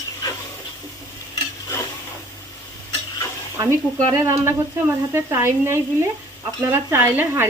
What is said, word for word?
আমি কুকারে রান্না করছি, আমার হাতে টাইম নাই বলে আপনারা চাইলে হাঁড়ি